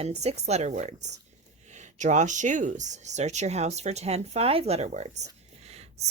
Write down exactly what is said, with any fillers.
ten six-letter words. Draw shoes. Search your house for ten five-letter words.